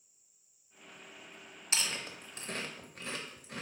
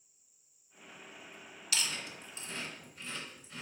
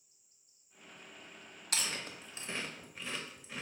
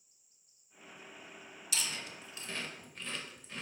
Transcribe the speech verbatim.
(no speech)